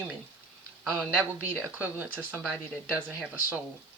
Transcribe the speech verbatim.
human. Um, that would be the equivalent to somebody that doesn't have a soul.